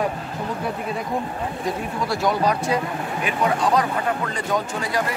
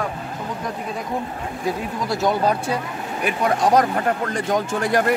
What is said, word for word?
সমুদ্রের দিকে দেখুন যে রীতিমতো জল বাড়ছে, এরপর আবার ভাটা পড়লে জল চলে যাবে।